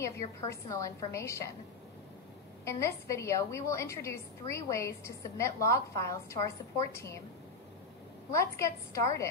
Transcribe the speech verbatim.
of your personal information. In this video, we will introduce three ways to submit log files to our support team. Let's get started.